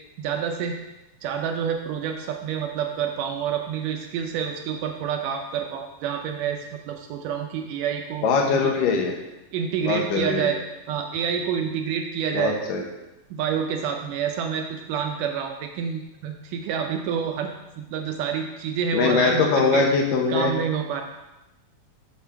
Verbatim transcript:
ज़्यादा से ज़्यादा जो है प्रोजेक्ट्स अपने मतलब कर पाऊँ और अपनी जो स्किल्स है उसके ऊपर थोड़ा काम कर पाऊँ। जहाँ पे मैं इस मतलब सोच रहा हूँ कि एआई को बहुत जरूरी है ये, बहुत इंटीग्रेट किया जरूरी है। जाए। हाँ, एआई को इंटीग्रेट किया जाए बहुत सही। बायो के साथ में, ऐसा मैं कुछ प्लान कर रहा हूँ। लेकिन ठीक है, अभी तो हर मतलब जो सारी चीज़ें हैं वो नहीं, मैं अलाइन तो होकर कहूंगा के कि तुमने काम नहीं हो पा रहा।